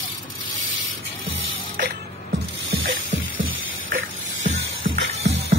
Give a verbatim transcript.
(no speech)